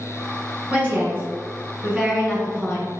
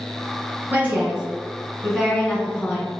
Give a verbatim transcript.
Twentieth. Bavarian apple pie.